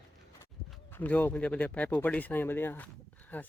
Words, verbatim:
જો બધી બધી પાઇપો પડી છે અહીંયા બધી આ